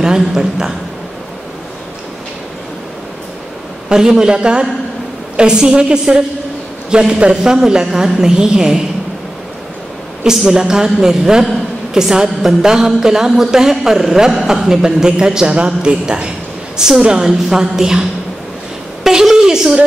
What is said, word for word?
फरहान पड़ता। और ये मुलाकात ऐसी है कि सिर्फ एक तरफा मुलाकात नहीं है। इस मुलाकात में रब के साथ बंदा हम कलाम होता है और रब अपने बंदे का जवाब देता है। सूरा अल फातिहा पहली ही सूरत